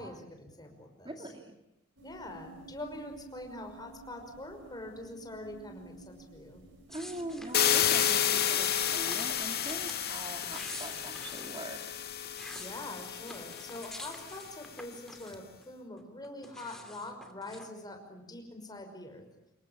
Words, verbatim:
is a good example of this. Yeah. Do you want me to explain how hotspots work, or does this already kind of make sense for you? Oh, no, I wish I could explain it. And here's how hotspots actually work. Yeah, sure. So hotspots are places where a plume of really hot rock rises up from deep inside the earth.